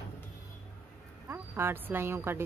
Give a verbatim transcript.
आठ सिलाइयों का